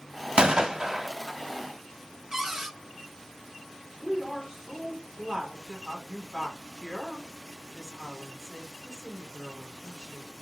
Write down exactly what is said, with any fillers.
We are so glad to have you back here. Miss Harlan said, listen, girl,